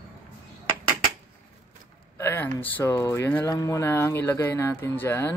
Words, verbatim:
Ayan, so yun na lang muna ang ilagay natin dyan.